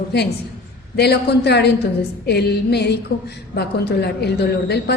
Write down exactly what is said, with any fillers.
urgencia. De lo contrario, entonces el médico va a controlar el dolor del paciente.